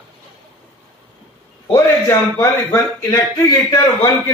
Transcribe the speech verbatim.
For example, if an electric heater one